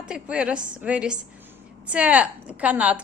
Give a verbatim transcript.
виріс. Це канат